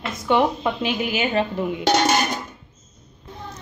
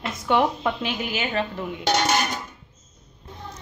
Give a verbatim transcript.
इसको पकने के लिए रख दूंगी।